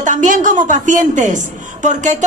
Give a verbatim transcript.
También como pacientes, porque